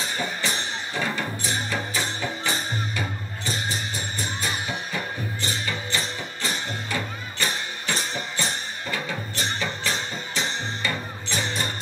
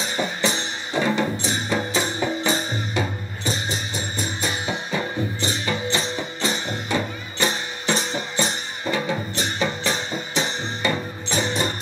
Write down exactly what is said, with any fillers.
(no speech)